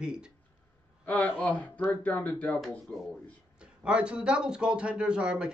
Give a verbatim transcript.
Pete. Uh, uh, break down the Devils goalies. All right, so the Devils goaltenders are